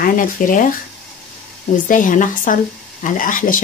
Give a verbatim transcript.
معانا الفراخ وازاي هنحصل على احلى